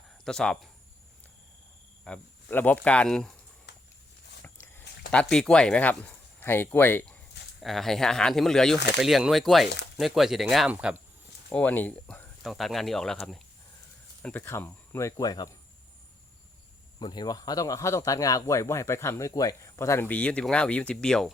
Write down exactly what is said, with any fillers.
ทดสอบระบบการตัดปีกล้วยไหมครับให้กล้วยให้อาหารที่มันเหลืออยู่ให้ไปเลี้ยงหน่วยกล้วยหน่วยกล้วยสีแดงงามครับโอ้อันนี้ต้องตัดงานนี้ออกแล้วครับนี่มันไปค้ำหน่วยกล้วยครับเหมือนเห็นว่าเขาต้องเขาต้องตัดงากล้วยว่าให้ไปค้ำหน่วยกล้วยเพราะถ้าเป็นบีมันติดงาบีมันติดเบี้ยว